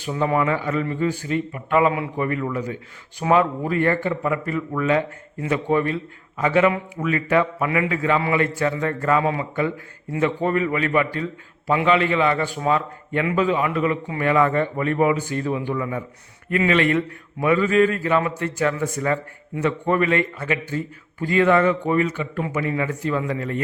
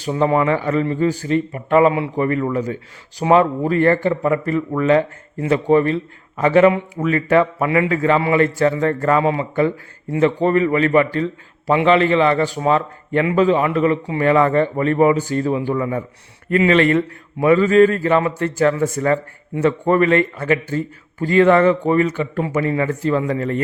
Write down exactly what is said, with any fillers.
சொந்தமான அருள்மிகு ஸ்ரீ பட்டாளம்மன் கோவில் உள்ளது. சுமார் ஒரு ஏக்கர் பரப்பில் உள்ள இந்த கோவில் அகரம் உள்ளிட்ட பன்னெண்டு கிராமங்களைச் சேர்ந்த கிராம மக்கள் இந்த கோவில் வழிபாட்டில் பங்காளிகளாக சுமார் எண்பது ஆண்டுகளுக்கும் மேலாக வழிபாடு செய்து வந்துள்ளனர். இந்நிலையில் மருதேரி கிராமத்தைச் சேர்ந்த சிலர் இந்த கோவிலை அகற்றி புதியதாக கோவில் கட்டும் பணி நடத்தி வந்த நிலையில்